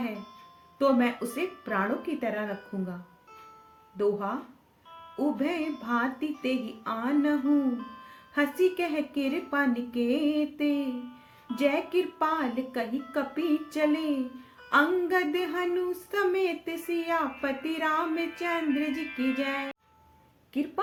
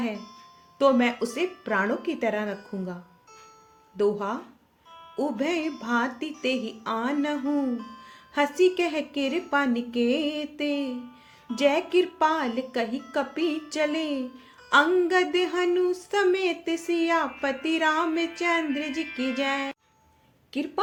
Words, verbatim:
है तो मैं उसे प्राणों की तरह रखूंगा। दोहा, उभय भांति ते ही आनहु, हंसी कह कृपा निकेते, जय कृपाल कही कपि चले, अंगद हनु समेत सियापति रामचंद्र जी की जय। कृपा